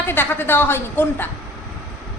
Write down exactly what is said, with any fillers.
দেখাতে দেওয়া হয়নি কোনটা?